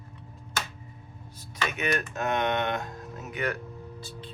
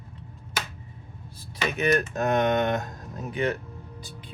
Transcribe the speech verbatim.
Just take it uh, and get